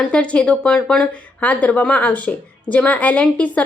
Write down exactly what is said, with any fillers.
આંતરછેદો પર પણ હાથ ધરવામાં આવશે, જેમાં એલ એન્ડ ટી